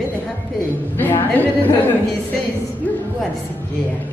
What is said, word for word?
Very happy. Yeah. Every time he says, you go and sit there.